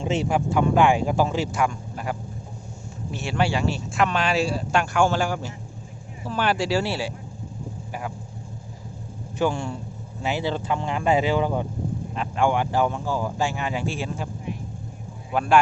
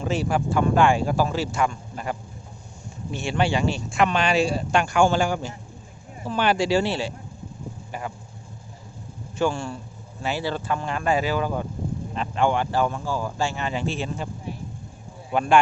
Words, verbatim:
รีบครับทำได้ก็ต้องรีบทำนะครับนี่เห็นไหมอย่างนี้ทำมาเลยตั้งเขามาแล้วครับนี่ก็มาแต่เดี๋ยวนี้แหละนะครับช่วงไหนเราทำงานได้เร็วแล้วก็อัดเอาอัดเอามันก็ได้งานอย่างที่เห็นครับวันได้